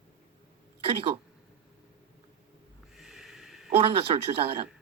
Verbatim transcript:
그리고 옳은 것을 주장하라.